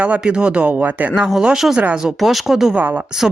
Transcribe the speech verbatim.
підгодовувати. Наголошу зразу, пошкодувала.